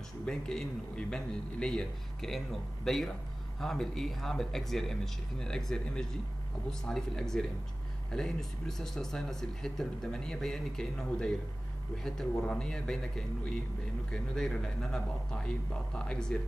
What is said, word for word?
ويبان كانه يبان ليا كانه دايره، هعمل ايه؟ هعمل اكزيال ايمج. شايفين الاكزيال ايمج دي؟ ابص عليه في الاكزيال ايمج هلاقي ان السوبيريور ساينس الحته القدامانيه باينه كانه دايره، والحته الورانيه باينه كانه ايه؟ باينه كانه دايره، لان انا بقطع ايه؟ بقطع اكزيال